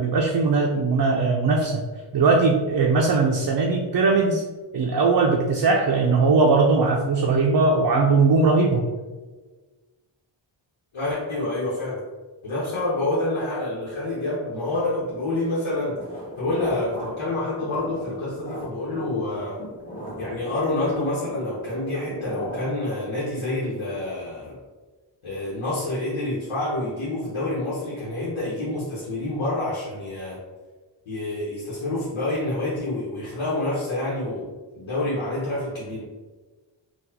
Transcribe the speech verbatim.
ما يبقاش في منا- منا- منافسه دلوقتي. آه، مثلا السنه دي بيراميدز الاول باكتساح، لان هو برضه معاه فلوس رهيبه وعنده نجوم رهيبه. ايوه ايوه فعلا. ده بسبب، هو ده اللي ح- اللي خالد جاب. ما هو انا كنت بقول ايه مثلا، كنت بقول كنت بتكلم مع حد برضه في القصه دي، فبقول له آه، يعني اه رونالدو مثلا لو كان جه حته، لو كان آه، نادي زي ال- آه، آه، النصر قدر يدفع له ويجيبه في الدوري المصري، كان هيبدا يجيب مستثمرين بره عشان ي- ي- يستثمروا في باقي النوادي وي- ويخلقوا منافسه يعني، والدوري يبقى عليه ترافيك كبير.